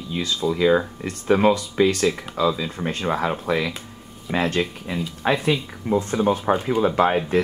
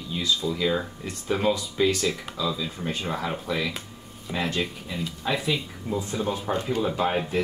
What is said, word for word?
useful here. It's the most basic of information about how to play Magic, and I think well, for the most part people that buy this